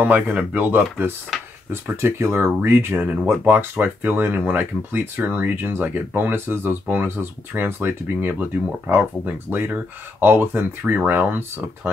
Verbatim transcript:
How am I going to build up this this particular region, and what box do I fill in? And when I complete certain regions, I get bonuses. Those bonuses will translate to being able to do more powerful things later, all within three rounds of time.